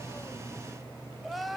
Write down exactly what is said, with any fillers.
(no speech)